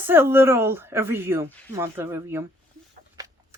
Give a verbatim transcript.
a little a review, monthly review.